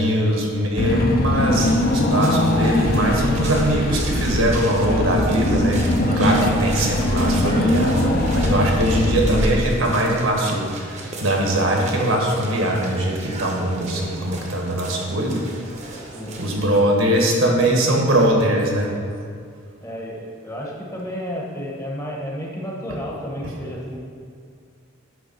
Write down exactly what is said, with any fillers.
meninos primeiro, mas nos casos dele, mais outros amigos que fizeram ao longo da vida, né? Claro que tem sempre um laço familiar, mas eu acho que hoje em dia também ele está mais no laço da amizade que o laço familiar, né? O jeito que está um assim, como que está dando as coisas. Os brothers também são brothers, né? É, eu acho que também é, é, é, mais, é meio que natural também que seja assim.